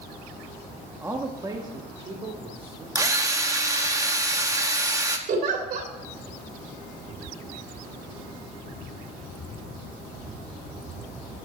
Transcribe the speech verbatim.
All the place with people who